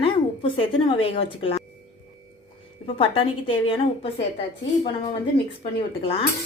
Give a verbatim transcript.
உப்பு சேர்த்து நம்ம வேக வச்சுக்கலாம். இப்போ பட்டாணிக்கு தேவையான உப்பு சேர்த்தாச்சு. இப்போ நம்ம வந்து மிக்ஸ் பண்ணி விட்டுக்கலாம்.